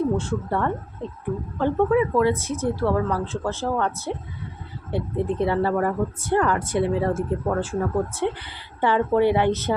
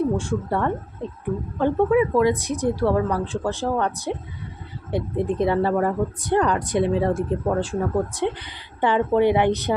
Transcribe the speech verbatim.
মসুর ডাল একটু অল্প করে করেছি, যেহেতু আবার মাংস কষাও আছে। এদিকে রান্না বাড়া হচ্ছে আর ছেলেমেয়েরা ওদিকে পড়াশোনা করছে। তারপরে রাইসা